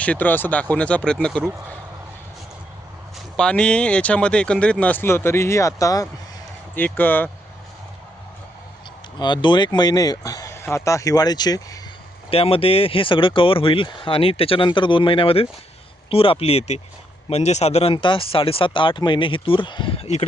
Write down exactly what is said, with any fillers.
क्षेत्र असं दाखवण्याचा प्रयत्न करू। पाणी याच्यामध्ये एकंदरीत नसलं तरीही आता एक दोन एक महिने आता हिवाळ्याचे त्यामध्ये हे सगळं कवर होईल आणि त्याच्यानंतर दोन महिन्यामध्ये तूर आपली येते, म्हणजे साधारणतः साडेसात आठ महिने ही तूर इकडे